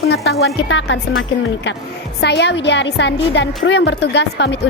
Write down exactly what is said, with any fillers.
pengetahuan kita akan semakin meningkat. Saya Widya Arisandi dan kru yang bertugas pamit undur.